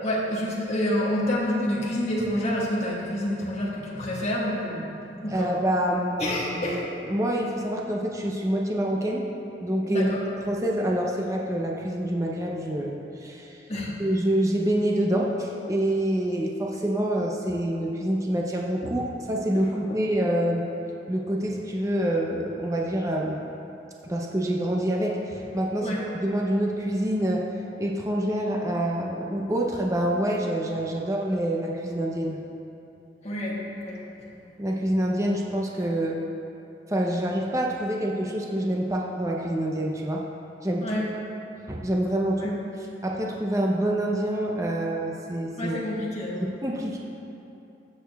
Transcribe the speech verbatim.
Ouais, juste, euh, en termes du coup de cuisine étrangère, est-ce que tu as une cuisine étrangère que tu préfères ou, ou pas? Euh, bah, moi, il faut savoir qu'en fait, je suis moitié marocaine, donc et D'accord. moitié française. Alors, c'est vrai que la cuisine du Maghreb, je, je- j'ai baigné dedans. Et forcément, euh, c'est une cuisine qui m'attire beaucoup. Ça, c'est le côté, euh, le côté, si tu veux, euh, on va dire, euh, parce que j'ai grandi avec. Maintenant, si tu Ouais. me demandes une autre cuisine euh, étrangère euh, ou autre, ben ouais, je- je- j'adore les- la cuisine indienne. Ok, ok. La cuisine indienne, je pense que... Enfin, j'arrive pas à trouver quelque chose que je n'aime pas dans la cuisine indienne, tu vois. J'aime tout, Ouais, j'aime vraiment tout. ouais. Après, trouver un bon indien, euh, c'est Ouais, c'est c'est- compliqué, c'est hein. compliqué.